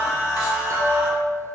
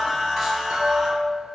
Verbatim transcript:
(no speech)